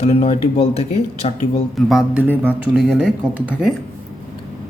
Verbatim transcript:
তাহলে নয়টি বল থেকে চারটি বল বাদ দিলে বা চলে গেলে কত থাকে